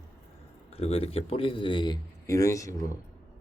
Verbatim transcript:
그리고 이렇게 뿌리들이 이런 식으로